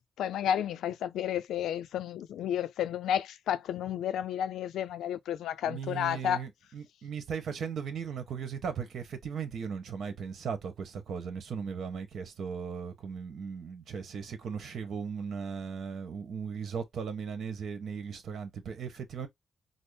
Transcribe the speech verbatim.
Poi magari mi fai sapere se son- io, essendo un expat non vera milanese, magari ho preso una cantonata. Mi, mi stai facendo venire una curiosità perché effettivamente io non ci ho mai pensato a questa cosa, nessuno mi aveva mai chiesto come, mm, cioè, se, se conoscevo un, eh, un risotto alla milanese nei ristoranti. Per- effettivamente